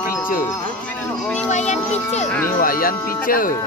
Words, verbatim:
Pica. Ni wayan pica. Ni wayan pica.